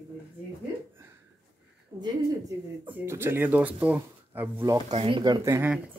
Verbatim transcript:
तो चलिए दोस्तों अब व्लॉग का एंड करते हैं।